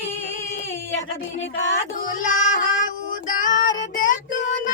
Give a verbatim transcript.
एक दिन का दूल्हा उधार दे तू